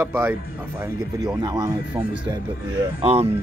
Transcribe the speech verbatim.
I, I didn't get video on that one. My phone was dead, but yeah. Um,